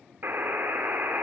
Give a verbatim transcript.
(no speech)